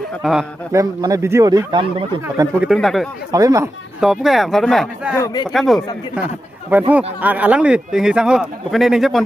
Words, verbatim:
lem mana video di kan teman tuh pakai pu kita nak apa mah top ke apa tu mah pakai pu pakai pu alang li tinggi sang ho bukan ini je pon